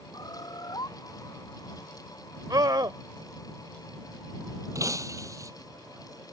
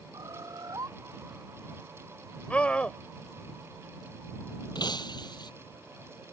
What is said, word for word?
Oh!